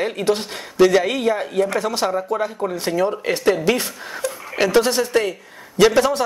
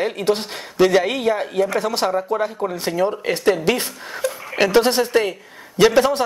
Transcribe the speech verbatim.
él. Entonces desde ahí ya, ya empezamos a agarrar coraje con el señor este Biff. Entonces este ya empezamos a